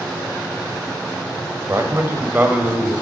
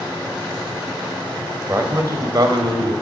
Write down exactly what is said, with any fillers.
Fragmente de Baba Yaga.